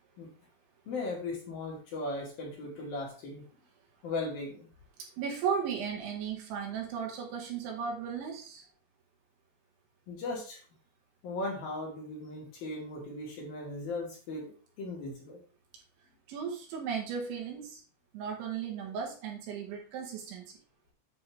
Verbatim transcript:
May every small choice contribute to lasting well being. Before we end, any final thoughts or questions about wellness? Just one, how do we maintain motivation when results feel invisible? Choose to measure feelings, not only numbers, and celebrate consistency.